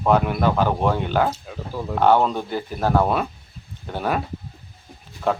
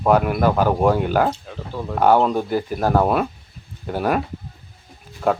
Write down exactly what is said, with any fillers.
ಫಾರ್ಮಿಂದ ಹೊರಗೆ ಹೋಗಂಗಿಲ್ಲ. ಆ ಒಂದು ಉದ್ದೇಶದಿಂದ ನಾವು ಇದನ್ನು ಕಟ್